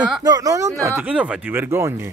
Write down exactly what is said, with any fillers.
No, no, no, no. Ti cosa fai? Ti vergogni?